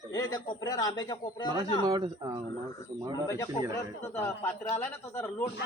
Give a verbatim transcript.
हे त्या कोपऱ्यावर आंब्याच्या कोपऱ्यावर आंब्याच्या कोपऱ्यावर पात्र आला ना तो जरा लोट